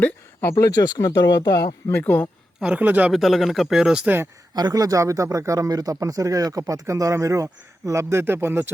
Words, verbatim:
Apply చేసుకున్న తర్వాత మీకు అర్హుల జాబితాలో కనుక పేరు వస్తే అర్హుల జాబితా ప్రకారం మీరు తప్పనిసరిగా ఈ యొక్క పథకం ద్వారా మీరు లబ్ధి అయితే పొందొచ్చు.